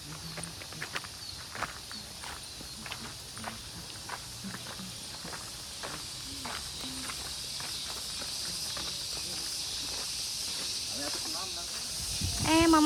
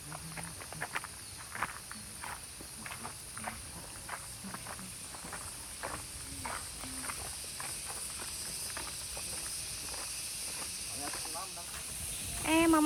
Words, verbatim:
Eh, Mama